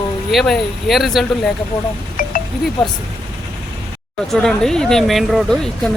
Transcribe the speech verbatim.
ఏ ఏ result లేకపోవడం ఇది పరిస్థితి. చూడండి, ఇది మెయిన్ రోడ్డు. ఇక్కడ